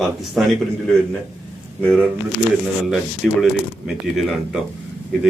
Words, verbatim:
പാകിസ്ഥാനി പ്രിന്റിൽ വരുന്ന മിററിൽ വരുന്ന നല്ല അടിപൊളി ഒരു മെറ്റീരിയലാണ് കേട്ടോ ഇത്.